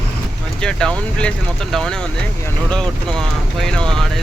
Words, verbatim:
మంచిగా down place మొత్తం డౌనే ఉంది. ఇక నూడో కొట్టుకున్నావా పోయినావా ఆడ